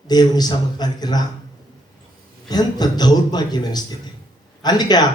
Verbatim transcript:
దేవుని సముఖానికి రా. ఎంత దౌర్భాగ్యమైన స్థితి. అందుకే